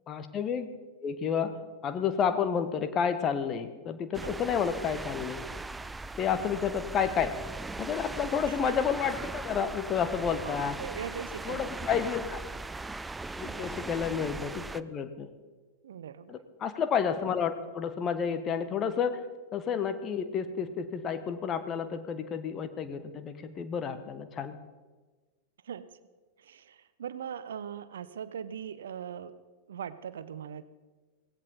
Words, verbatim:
भाषा वेगळी आहे किंवा आता जसं आपण म्हणतो, "अरे काय चाललंय?" तर तिथं तसं नाही म्हणत, "काय चाललंय?" ते असं विचारतात, "काय, काय?" मग त्याला आपल्याला थोडंसं मजा पण वाटते ना जरा, इथं असं बोलतात. थोडंसं पाहिजे इकडे शिकायला मिळतं, तितकंच मिळतं. तर बरोबर. असलं पाहिजे असं मला वाटतं. थोडंसं मजा येते आणि थोडंसं कसं आहे ना, की तेच, तेच, तेच, तेच ऐकून पण आपल्याला तर कधी-कधी वैताग येतो. त्यापेक्षा ते बरं आपल्याला छान. अच्छा. बरं मग अ, असं कधी अ, वाटतं का तुम्हाला,